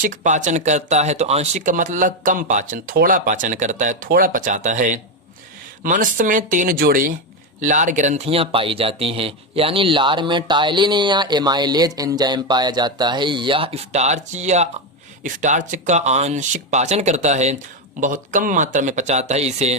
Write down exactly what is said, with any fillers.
आंशिक पाचन करता है, तो आंशिक का मतलब कम पाचन, थोड़ा पाचन करता है, थोड़ा पचाता है। मनुष्य में तीन जोड़ी लार ग्रंथियां पाई जाती हैं, यानी लार में टायलिन या एमाइलेज एंजाइम पाया जाता है। यह स्टार्च या स्टार्च का आंशिक पाचन करता है, बहुत कम मात्रा में पचाता है इसे।